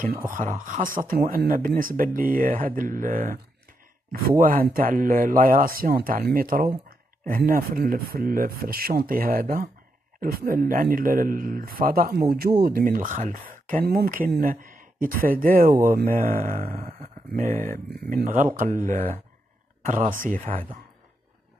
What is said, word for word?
أخرى، خاصة وأن بالنسبة لهذا الفواهة نتاع لايراسيون نتاع المترو هنا في في الشونطي هذا يعني الفضاء موجود من الخلف، كان ممكن يتفاداو من غلق الرصيف هذا.